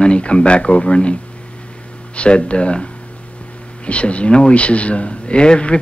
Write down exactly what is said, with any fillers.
Then he come back over and he said, uh, he says, you know, he says, uh, every